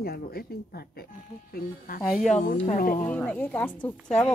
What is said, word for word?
nhà lụi tinh phạt đấy, tinh phạt. Ai giờ muốn phạt đấy, này cái cá sụp sao